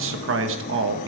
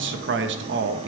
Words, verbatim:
surprised all